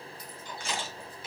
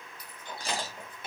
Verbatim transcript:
(no speech)